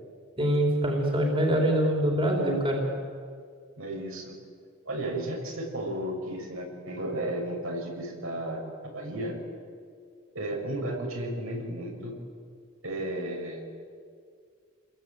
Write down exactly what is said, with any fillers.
Sim, pra mim são os melhores do do Brasil, cara. É isso. Olha, já que você falou que você tem é, vontade de visitar a Bahia, é, um lugar que eu te recomendo muito